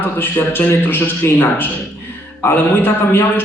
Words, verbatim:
to doświadczenie troszeczkę inaczej. Ale mój tata miał już